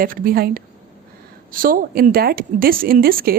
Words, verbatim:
left behind. So in that this in this case